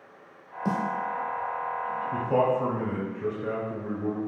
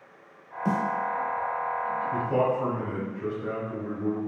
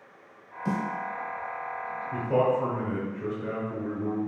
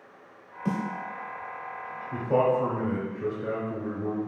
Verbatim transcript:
We thought for a minute, just after we were